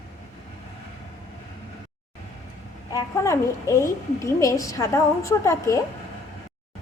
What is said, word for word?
এখন আমি এই ডিমের সাদা অংশটাকে